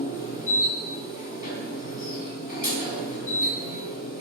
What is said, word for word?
(no speech)